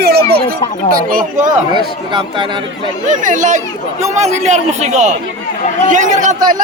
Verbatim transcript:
Wala mo, takong ko. Yes, kamta na rin. May like, yung mga milyar mo sigo. Yan nga kamta